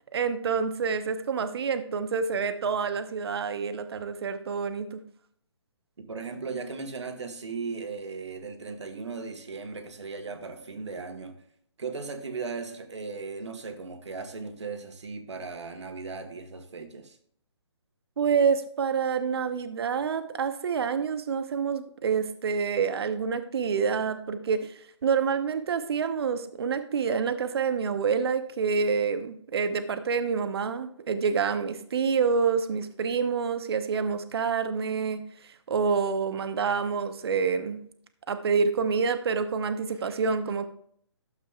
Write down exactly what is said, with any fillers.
Entonces es como así, entonces se ve toda la ciudad y el atardecer todo bonito. Y por ejemplo, ya que mencionaste así eh, del treinta y uno de diciembre, que sería ya para fin de año, ¿qué otras actividades, eh, no sé, como que hacen ustedes así para Navidad y esas fechas? Pues para Navidad, hace años no hacemos este alguna actividad, porque normalmente hacíamos una actividad en la casa de mi abuela que eh, de parte de mi mamá eh, llegaban mis tíos, mis primos y hacíamos carne o mandábamos eh, a pedir comida, pero con anticipación, como